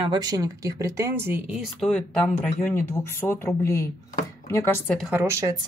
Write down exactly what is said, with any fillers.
Вообще никаких претензий, и стоит там в районе двухсот рублей. Мне кажется, это хорошая цена.